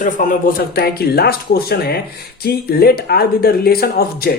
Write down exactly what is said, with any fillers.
सिर्फ हमें बोल सकते हैं कि लास्ट क्वेश्चन है कि late R be the relation of Z.